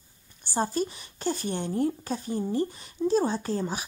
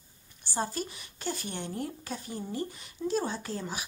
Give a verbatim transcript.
صافي كافياني كافيني نديرو هكايا مع